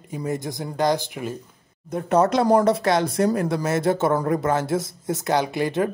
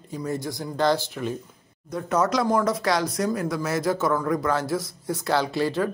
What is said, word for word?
images in diastole. The total amount of calcium in the major coronary branches is calculated